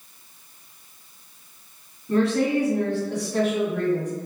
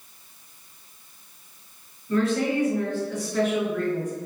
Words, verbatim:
Mercedes nursed a special grievance